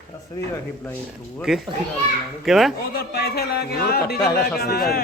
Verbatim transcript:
ਸਸਰੀ ਰੱਖੀ ਬਣਾਈ ਤੂੰ ਕਿਵੇਂ ਉਹਦਾ ਪੈਸੇ ਲੈ ਕੇ ਆ ਡੀਜ਼ਲ ਲੈ ਕੇ